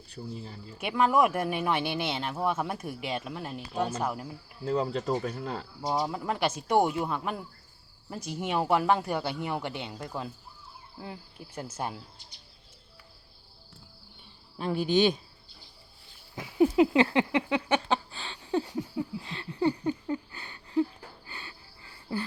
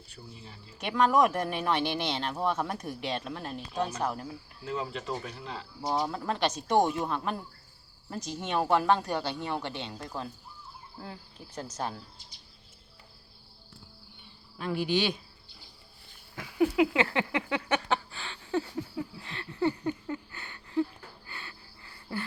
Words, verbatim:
ช่วงนี้งานเยอะเก็บมาโลดเดินหน่อยๆแน่ๆนะเพราะว่าคันมันถือแดดแล้วมันอันนี้ตอนเช้าเนี่ยมันนึกว่ามันจะโตไปข้างหน้าบ่มันมันก็สิโตอยู่หากมันมันสิเหี่ยวก่อนบางเทื่อก็เหี่ยวก็แดงไปก่อนอือคลิปสั้นๆนั่งดีๆ